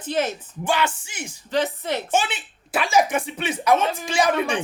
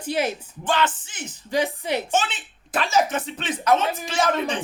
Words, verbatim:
eight. Verse six. Verse six. Only, can I please? I want clear reading.